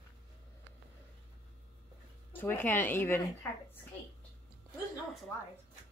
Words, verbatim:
So we can't even. Have escaped. Who knows it's alive?